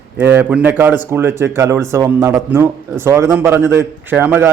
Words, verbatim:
പുന്നക്കാട് സ്കൂളിൽ വെച്ച് കലോത്സവം നടന്നു. സ്വാഗതം പറഞ്ഞത് ക്ഷേമകാര്യ